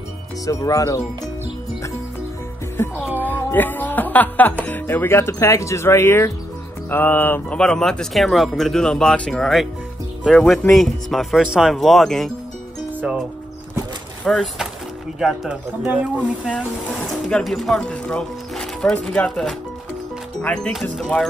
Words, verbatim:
Silverado. Yeah. And we got the packages right here. Um, I'm about to mount this camera up. I'm gonna do the unboxing, all right? Bear with me. It's my first time vlogging. So first, we got the. Come down here with me, fam. You gotta be a part of this, bro. First, we got the. I think this is the wire